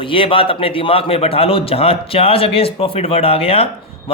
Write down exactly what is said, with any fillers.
तो ये बात अपने दिमाग में बैठा लो, जहाँ चार्ज अगेंस्ट प्रॉफिट वर्ड आ गया